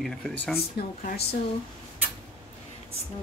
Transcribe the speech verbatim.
You're gonna put this on? Snow castle. Snow